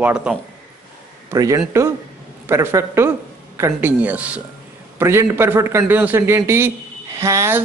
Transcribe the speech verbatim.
వాడతాం. Present perfect continuous. Present perfect continuous అంటే ఏంటి? హ్యాజ్